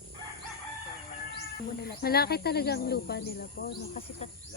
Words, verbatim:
Malaki talaga ang lupa nila po, no? Kasi